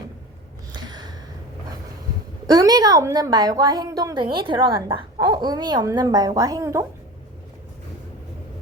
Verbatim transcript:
의미가 없는 말과 행동 등이 드러난다. 어? 의미 없는 말과 행동?